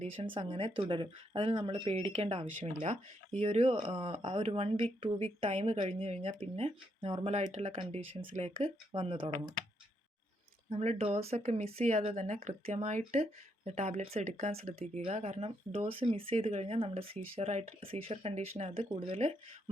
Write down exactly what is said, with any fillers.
Conditions അങ്ങനെ തുടരും. അതിന് നമ്മൾ പേടിക്കേണ്ട ആവശ്യമില്ല. ഈ ഒരു ആ ഒരു one week two week time കഴിഞ്ഞ് കഴിഞ്ഞാൽ പിന്നെ നോർമലായിട്ടുള്ള കണ്ടീഷൻസിലേക്ക് വന്നു തുടങ്ങും. നമ്മൾ ഡോസൊക്കെ മിസ് ചെയ്യാതെ തന്നെ കൃത്യമായിട്ട് ടാബ്ലറ്റ്സ് എടുക്കാൻ ശ്രദ്ധിക്കുക. കാരണം ഡോസ് മിസ് ചെയ്ത് കഴിഞ്ഞാൽ നമ്മുടെ സീഷറായിട്ട് സീഷർ കണ്ടീഷനകത്ത് കൂടുതൽ